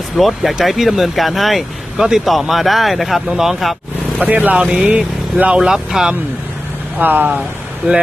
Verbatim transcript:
รถอยากจะให้พี่ดำเนินการให้ก็ติดต่อมาได้นะครับน้องๆครับประเทศลาวนี้เรารับทำ